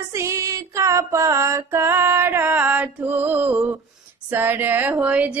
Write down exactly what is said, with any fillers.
सिक्का पकड़ा थू सर हो